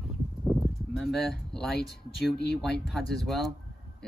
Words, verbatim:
Remember, light duty white pads as well.